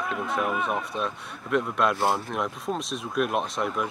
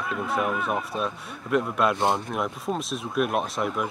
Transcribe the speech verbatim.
themselves after a bit of a bad run. You know, performances were good, like I say, but